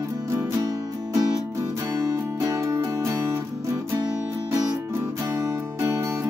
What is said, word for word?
(no speech)